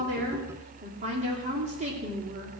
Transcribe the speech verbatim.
there and find out how mistaken you were.